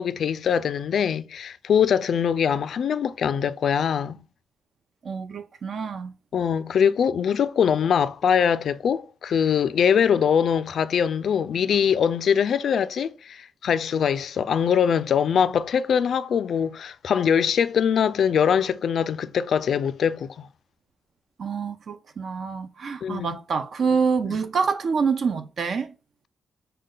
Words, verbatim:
등록이 돼 있어야 되는데, 보호자 등록이 아마 한 명밖에 안 될 거야. 어, 그렇구나. 어, 그리고 무조건 엄마 아빠여야 되고, 그 예외로 넣어놓은 가디언도 미리 언지를 해줘야지 갈 수가 있어. 안 그러면 이제 엄마 아빠 퇴근하고 뭐 밤 열 시에 끝나든 열한 시에 끝나든 그때까지 애 못 데리고 가. 아, 그렇구나. 아, 음. 맞다. 그 물가 같은 거는 좀 어때?